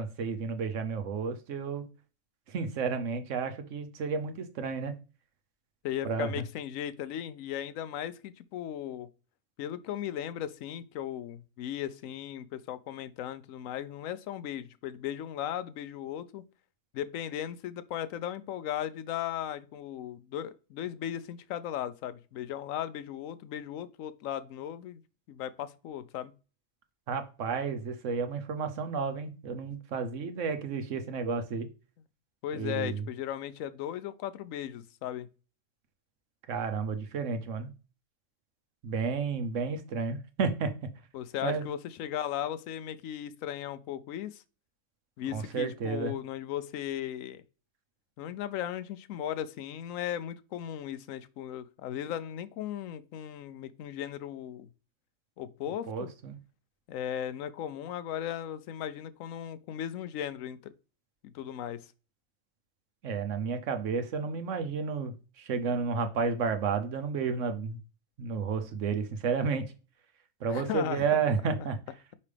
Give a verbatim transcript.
vocês vindo beijar meu rosto, eu sinceramente acho que seria muito estranho, né? Você ia ficar meio Pra... que sem jeito ali, e ainda mais que, tipo, pelo que eu me lembro, assim, que eu vi, assim, o pessoal comentando e tudo mais, não é só um beijo, tipo, ele beija um lado, beija o outro, dependendo, você pode até dar uma empolgada de dar, tipo, dois, dois beijos assim de cada lado, sabe? Beijar um lado, beija o outro, beija o outro, o outro lado de novo e, e vai passa pro outro, sabe? Rapaz, isso aí é uma informação nova, hein? Eu não fazia ideia que existia esse negócio aí. Pois é, e, tipo, E geralmente é dois ou quatro beijos, sabe? caramba, diferente, mano. Bem, bem estranho. Você acha que Mas você chegar lá, você meio que estranhar um pouco isso? com Visto que, tipo, certeza. onde você. Onde, na verdade, onde a gente mora, assim, não é muito comum isso, né? Tipo, às vezes nem com, com meio que um gênero oposto, Oposto. é, não é comum, agora você imagina com, um- com o mesmo gênero e t- e tudo mais. É, na minha cabeça eu não me imagino chegando num rapaz barbado e dando um beijo na- no rosto dele, sinceramente. Pra você ver a,